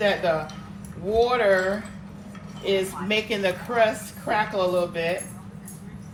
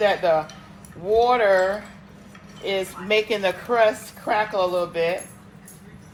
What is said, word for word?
that the water is making the crust crackle a little bit.